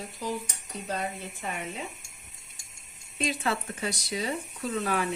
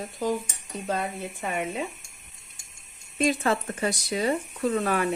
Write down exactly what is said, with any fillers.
Toz biber yeterli. Bir tatlı kaşığı kuru nane